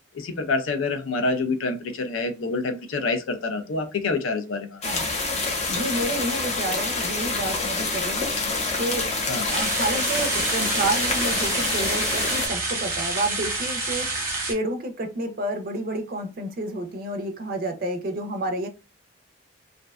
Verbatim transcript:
इसी प्रकार से अगर हमारा जो भी टेम्परेचर है, ग्लोबल टेम्परेचर राइज़ करता रहा, तो आपके क्या विचार है इस बारे में? जी, मेरे यही विचार है, यही बात मैं भी करूँगी कि हाँ, अ, हालाँकि संसार में ये जो-जो पेड़ कटते सबको पता है। अब आप देखिए कि पेड़ों के कटने पर बड़ी-बड़ी कॉन्फ्रेंसेज़ होती हैं और ये कहा जाता है कि जो हमारे